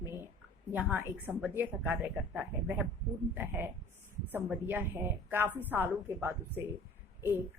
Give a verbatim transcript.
में यहाँ एक संवदीय का कार्य करता है, वह पूर्णतः संवदीय है। काफ़ी सालों के बाद उसे एक